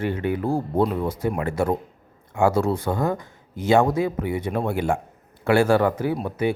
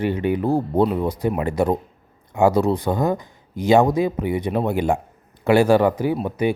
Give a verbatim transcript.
ಹಿಡಿಯಲು ಬೋನ್ ವ್ಯವಸ್ಥೆ ಮಾಡಿದ್ದರು. ಆದರೂ ಸಹ ಯಾವುದೇ ಪ್ರಯೋಜನವಾಗಿಲ್ಲ. ಕಳೆದ ರಾತ್ರಿ ಮತ್ತೆ